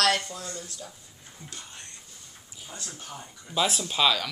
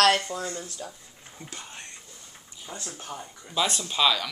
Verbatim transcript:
Pie for him and stuff. Pie. Buy some pie, Chris. Buy some pie. I'm